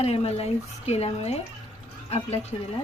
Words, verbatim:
caramelise केल्यामुळे आपल्या खिरीला